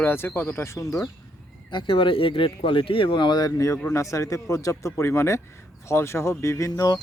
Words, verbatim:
আছে কতটা সুন্দর, একেবারে এ গ্রেড কোয়ালিটি। এবং আমাদের নিয়োগ্র নার্সারিতে পর্যাপ্ত পরিমাণে ফলসহ বিভিন্ন